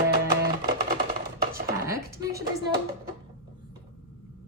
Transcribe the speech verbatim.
check to make sure there's no